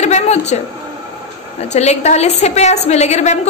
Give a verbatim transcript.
ব্যায়াম হচ্ছে? আচ্ছা লেগ তাহলে সেপে আসবে, লেগের ব্যায়াম